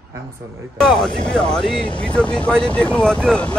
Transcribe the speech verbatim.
आउँछ है। हजुर हरि बिजोगी कहिले देख्नु भयो त्यो